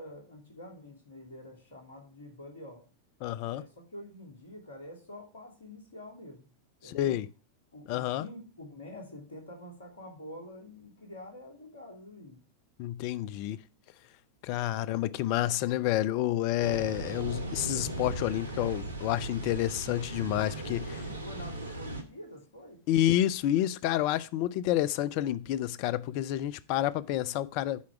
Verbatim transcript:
Antigamente, né, ele era chamado de Buddy Off. É, Aham. só que hoje em dia, cara, é só passe inicial mesmo, entendeu? Sei. O, o Aham. time começa, ele tenta avançar com a bola e criar as jogadas aí. Entendi. Caramba, que massa, né, velho? Ô, é, é uns- esses esportes olímpicos eu, eu acho interessante demais, porque Você foi nas Olimpíadas, foi? isso, isso, cara, eu acho muito interessante Olimpíadas, cara, porque se a gente parar pra pensar, o cara